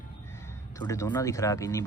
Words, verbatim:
ਤੁਹਾਡੇ ਦੋਨਾਂ ਦੀ ਖੁਰਾਕ ਇੰਨੀ